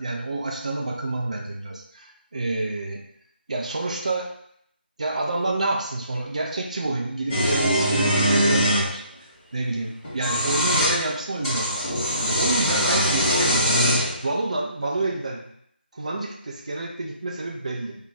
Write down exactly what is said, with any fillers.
Yani o açıdan da bakılmalı bence biraz. Ee, yani sonuçta ya adamlar ne yapsın sonra? Gerçekçi bu oyun. Gidip ne bileyim. Yani oyunu gelen yapsın oyunu. O yüzden ben de geçiyorum. Valo'dan, Valo'ya giden kullanıcı kitlesi genellikle gitme sebebi belli.